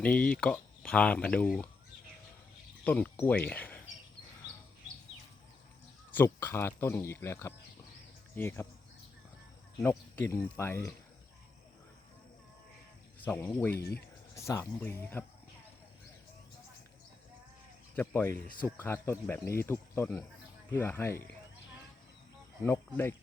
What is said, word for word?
นี้ก็พามาดูต้นกล้วยสุกคาต้นอีกแล้วครับนี่ครับนกกินไปสองหวีสามหวีครับจะปล่อยสุกคาต้นแบบนี้ทุกต้นเพื่อให้นกได้